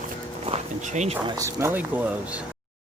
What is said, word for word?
and change my smelly gloves.